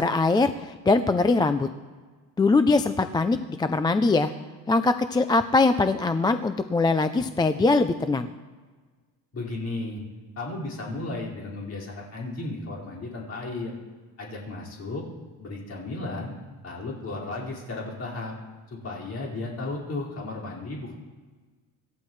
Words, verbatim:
air dan pengering rambut. Dulu dia sempat panik di kamar mandi ya. Langkah kecil apa yang paling aman untuk mulai lagi supaya dia lebih tenang? Begini, kamu bisa mulai dengan membiasakan anjing di kamar mandi tanpa air. Ajak masuk, beri camilan, lalu keluar lagi secara bertahap. Supaya dia tahu tuh kamar mandi bu